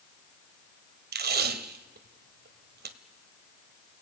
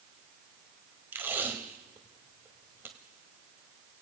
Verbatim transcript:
(no speech)